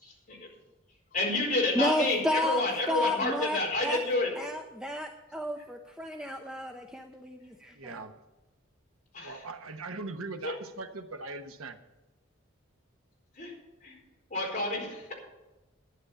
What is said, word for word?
And you did it, no, not me. Stop, everyone, stop, everyone, Mark did that. I didn't do it. That, that, oh, for crying out loud, I can't believe you said that. Yeah. Well, I, I don't agree with that perspective, but I understand. What, Connie?